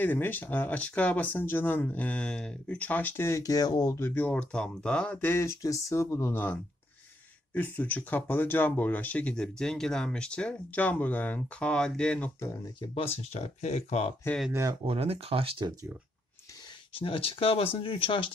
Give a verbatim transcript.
Ne demiş? Açık hava basıncının üç H D G olduğu bir ortamda D üstü sıvı bulunan üst ucu kapalı cam borular şekilde bir dengelenmiştir. Cam boruların K, L noktalarındaki basınçlar P K, P L oranı kaçtır diyor. Şimdi açık hava basıncı üç H